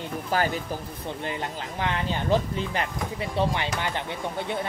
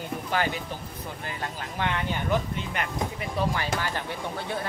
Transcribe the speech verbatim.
ดูป้ายเบตงสดเลยหลังๆมาเนี่ยรถรีแม็กที่เป็นตัวใหม่มาจากเบตงก็เยอะนะ